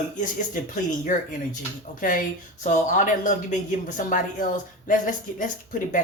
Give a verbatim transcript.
It's, it's depleting your energy, okay? So all that love you've been giving for somebody else, let's let's get let's put it back